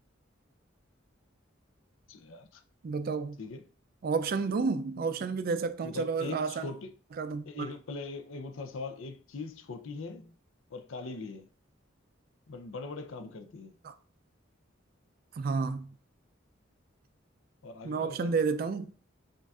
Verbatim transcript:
बताओ। ठीक है। ऑप्शन दूं? ऑप्शन भी दे सकता हूँ, देखो, चलो एक आसान छोटी कर दूं। एक पहले एक और था सवाल, एक चीज छोटी है और काली भी है बट बड़े बड़े काम करती है। हाँ, और आगे मैं क्या ऑप्शन बता। दे देता हूँ।